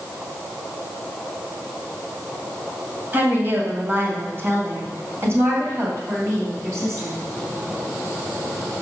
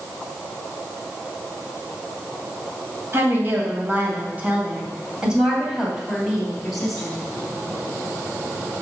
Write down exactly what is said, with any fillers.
Henry knew of a Lila Hotel there, and Margaret hoped for a meeting with her sister.